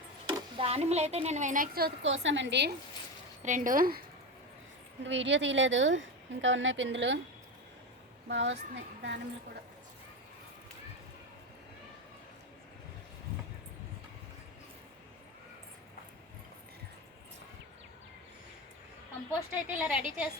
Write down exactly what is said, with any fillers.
దానిమ్మలు అయితే నేను వినాయక చవితి కోసామండి రెండు. వీడియో తీయలేదు, ఇంకా ఉన్నాయి పిందులు. బాగా వస్తున్నాయి దానిమ్మలు కూడా. కంపోస్ట్ అయితే ఇలా రెడీ చేసి